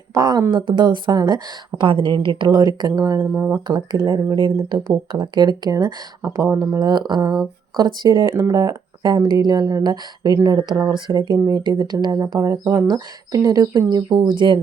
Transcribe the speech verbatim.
അപ്പോൾ ആ അന്നത്തെ ദിവസമാണ്. അപ്പോൾ അതിന് വേണ്ടിയിട്ടുള്ള ഒരുക്കങ്ങളാണ്. നമ്മൾ മക്കളൊക്കെ എല്ലാവരും കൂടി ഇരുന്നിട്ട് പൂക്കളൊക്കെ എടുക്കുകയാണ്. അപ്പോൾ നമ്മൾ കുറച്ച് പേര് നമ്മുടെ ഫാമിലിയിലും അല്ലാണ്ട് വീടിൻ്റെ അടുത്തുള്ള കുറച്ച് പേരൊക്കെ ഇൻവൈറ്റ് ചെയ്തിട്ടുണ്ടായിരുന്നു. അപ്പോൾ അവരൊക്കെ വന്നു. പിന്നെ ഒരു കുഞ്ഞു പൂജ